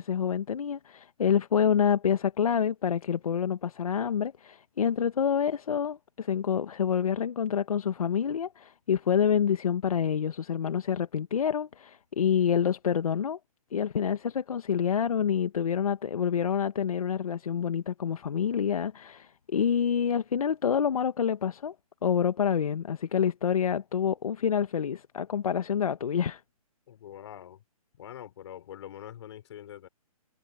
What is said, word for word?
ese joven tenía. Él fue una pieza clave para que el pueblo no pasara hambre y entre todo eso se, se volvió a reencontrar con su familia y fue de bendición para ellos. Sus hermanos se arrepintieron y él los perdonó y al final se reconciliaron y tuvieron a volvieron a tener una relación bonita como familia y al final todo lo malo que le pasó obró para bien. Así que la historia tuvo un final feliz a comparación de la tuya. Wow. Bueno, pero por lo menos es una excelente